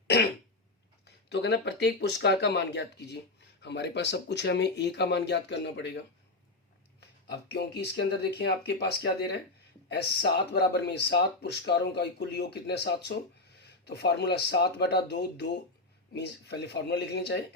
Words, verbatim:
तो कहना प्रत्येक पुरस्कार का मान ज्ञात कीजिए। हमारे पास सब कुछ है, हमें ए का मान ज्ञात करना पड़ेगा। अब क्योंकि इसके अंदर देखें आपके पास क्या दे रहा है, एस सात बराबर में सात पुरस्कारों का कुल योग कितने सात सौ, तो फार्मूला सात बटा दो दो मीन्स पहले फार्मूला लिख लेना चाहिए,